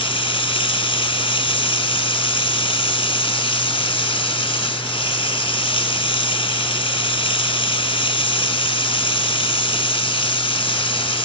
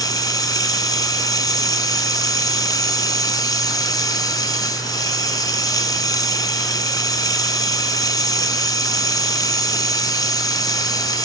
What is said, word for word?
(no speech)